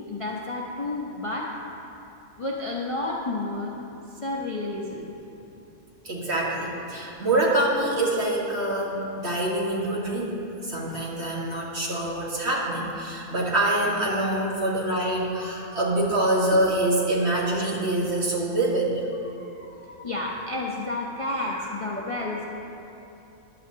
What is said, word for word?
That's that too, but with a lot more surrealism. Exactly. Murakami is like uh, diving into a dream. Sometimes I'm not sure what's happening, but I am along for the ride uh, because uh, his imagery is uh, so vivid. Yeah, as the cats, the wells,